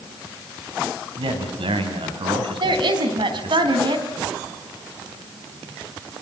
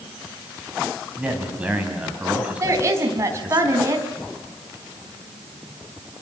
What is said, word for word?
Yeah, it's very uh, ferocious. There isn't much fun in it.